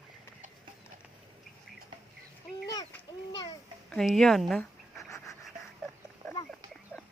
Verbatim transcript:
అయ్యో అన్న